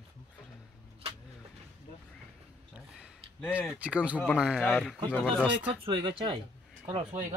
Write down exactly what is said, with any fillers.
Chicken soup बनाया यार जबरदस्त।